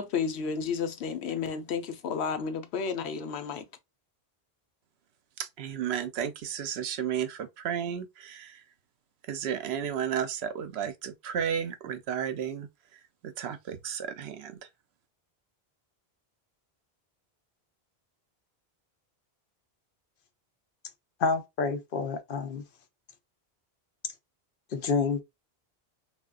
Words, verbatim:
praise you in Jesus' name. Amen. Thank you for allowing me to pray, and I yield my mic. Amen. Thank you, Sister Shemaine, for praying. Is there anyone else that would like to pray regarding the topics at hand? I'll pray for um, the dream